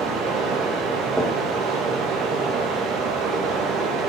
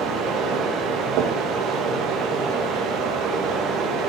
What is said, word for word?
(no speech)